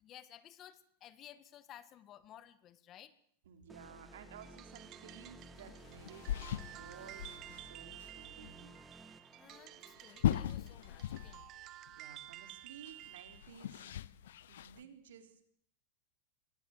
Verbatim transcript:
Yes, episodes. Every episode has some wo- moral twist, right? Yeah, and also some themes that make all so truly. And the storytelling was so magical. Yeah, honestly, nineties didn't just